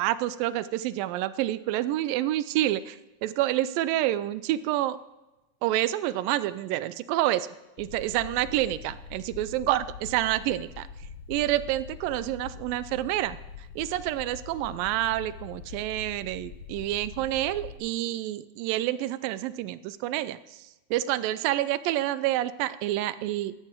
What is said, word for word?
Gatos, creo que es que se llama la película, es muy, es muy chile. Es como la historia de un chico obeso, pues vamos a ser sinceros, el chico es obeso, y está, está en una clínica, el chico es un gordo, está en una clínica, y de repente conoce una, una enfermera, y esta enfermera es como amable, como chévere, y, y bien con él, y, y él empieza a tener sentimientos con ella. Entonces cuando él sale, ya que le dan de alta, él, él